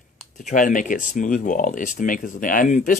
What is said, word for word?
to try to make it smooth walled is to make this thing. I'm this